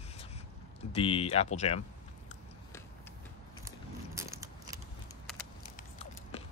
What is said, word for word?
the apple jam.